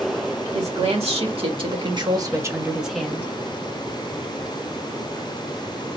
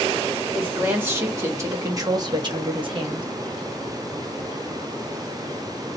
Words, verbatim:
His glance shifted to the control switch under his hand.